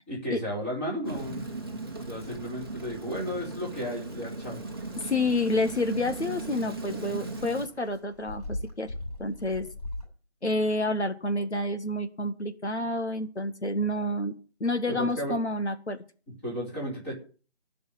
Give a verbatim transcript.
Y que se lavó las manos, no. O sea, simplemente le dijo, bueno, eso es lo que hay, ya, chao. Si le sirve así o si no, pues puede, puede buscar otro trabajo si quiere. Entonces, eh, hablar con ella es muy complicado, entonces no, no Pues llegamos como básicamente, a un acuerdo. pues básicamente te